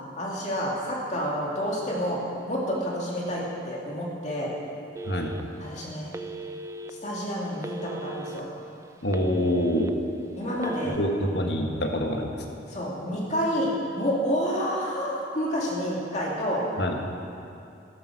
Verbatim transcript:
私はサッカーをどうしてももっと楽しみたいって思って、はい。私ね、スタジアムにね、行ったことあるんですよ。おお。今までどどこに行ったことがあるんですか？そう、にかい、もう、おわ昔にいっかいとはい。